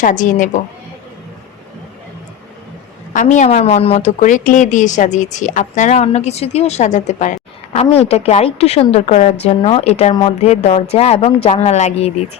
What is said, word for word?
সাজিয়ে নেব। আমি আমার মন মতো করে ক্লে দিয়ে সাজিয়েছি, আপনারা অন্য কিছু দিয়েও সাজাতে পারেন। আমি এটাকে আরেকটু সুন্দর করার জন্য এটার মধ্যে দরজা এবং জানলা লাগিয়ে দিয়েছি।